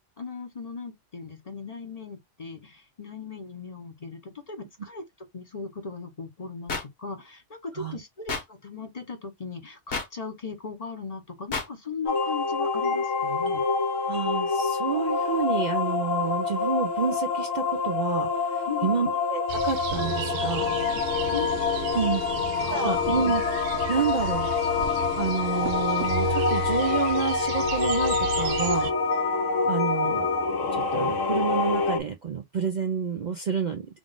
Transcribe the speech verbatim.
あの、その、なんて言うんですかね、内面って内面に目を向けると、例えば疲れた時にそういうことがよく起こるなとか、なんかちょっはい。とストレスが溜まってた時に買っちゃう傾向があるなとか、なんかそんな感じはありますかね？ああ、そういう風にあの、自分を分析したことは、うん。今までなかったんですが、うん。うん、ただ、うん、なんだろう、あの、ちょっと重要な仕事の前とかは、あの、ちょっとあの、車の中でこのプレゼンをするのに